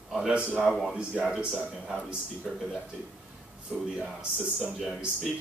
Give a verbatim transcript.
unless you have one of these gadgets that can have the speaker connected through the uh, system, generally speaking.